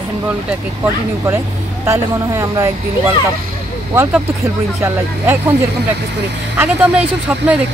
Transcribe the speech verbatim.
হ্যান্ডবলটাকে continue করে, তাহলে মনে হয় আমরা একদিন ওয়ার্ল্ড কাপ ওয়ার্ল্ড কাপ তো খেলবো ইনশাআল্লাহ। এখন যেরকম প্র্যাকটিস করি, আগে তো আমরা এইসব স্বপ্নই দেখতাম।